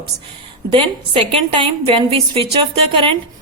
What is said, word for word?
Then second time when we switch off the current,